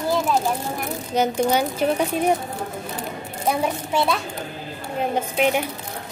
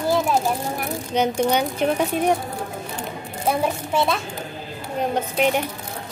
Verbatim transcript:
Ini ada gantungan. Gantungan, coba kasih lihat. Gambar sepeda. Gambar sepeda.